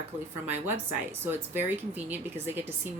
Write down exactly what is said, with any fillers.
directly from my website. So it's very convenient because they get to see